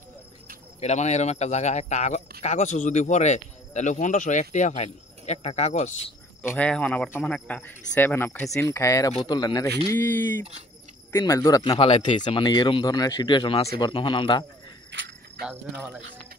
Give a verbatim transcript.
এটা মানে এরকম একটা জায়গা, একটা কাগজ যদি পরে তাহলে পনেরোশো এক টাকা ফাইন একটা কাগজ। তো হ্যাঁ এখন বর্তমানে একটা সেভেন আপ খাইছিন, খাই এরা বোতল নেন হি তিন মাইল দূরাত না ফালাইতে হয়েছে, মানে এরকম ধরনের সিচুয়েশন আছে বর্তমানে। আমরা ডাস্টবিনে ফালাইছি।